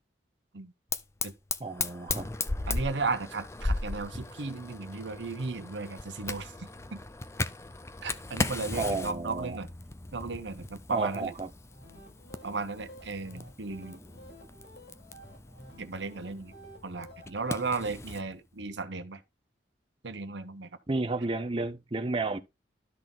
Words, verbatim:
อืมแต่อ๋ออันนี้ก็อาจจะขัดขัดกับแนวคิดพี่นิดนึงอย่างที่ว่าพี่พี่เห็นด้วยกับเซซิโดอันนี้คนละเรื่อ๋องนอกนอกเรื่องหน่อยนอกเรื่องหน่อยแต่ก็ปอ๋อระมาณนั้นแหละครับประมาณนั้นแหละเออคือเก็บมาเล่นกับเล่นอย่างนี้คนละกันแล้วเราเราเลยมีอะไรมีสัตว์เลี้ยงไหมได้เลี้ยงอะไรบ้างไหมครับมีครับเลี้ยงเลี้ยงเลี้ยงแมว